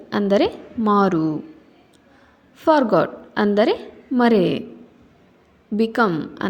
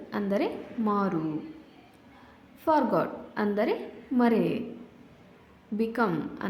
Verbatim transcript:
ಅಂದರೆ ಮಾರು. ಫಾರ್ಗಾಟ್ ಅಂದರೆ ಮರೆ. ಬಿಕಮ್